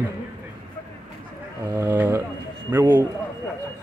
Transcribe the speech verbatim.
Uh, Millwall